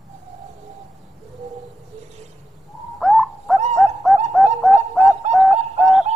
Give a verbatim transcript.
(no speech)